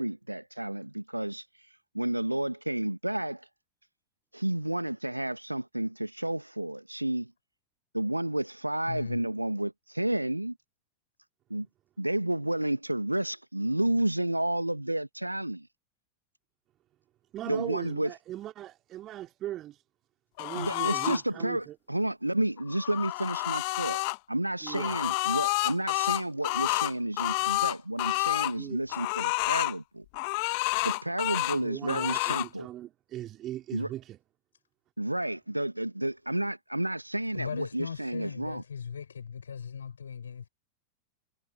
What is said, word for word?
that talent, because when the Lord came back, he wanted to have something to show for it. See, the one with five mm. and the one with ten, they were willing to risk losing all of their talent. Not always, man. In my in my experience, the ones who are really talented. Hold on, let me just let me finish my thought. I'm not saying yeah. what, I'm not saying what you're saying is incorrect. What I'm saying is yeah. listen, the one that has talent is is wicked. Right. The, the the I'm not I'm not saying that. But it's not saying that he's wicked because he's not doing anything.